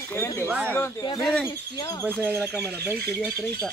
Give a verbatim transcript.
Qué bendición. Miren, pues de la cámara, veinte, diez, treinta.